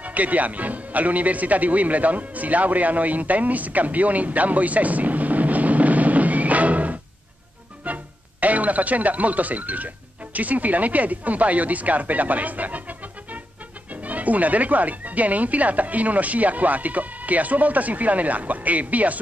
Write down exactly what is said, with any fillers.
Che diamine? All'Università di Wimbledon si laureano in tennis campioni d'ambo i sessi. È una faccenda molto semplice. Ci si infila nei piedi un paio di scarpe da palestra, una delle quali viene infilata in uno sci acquatico che a sua volta si infila nell'acqua e via su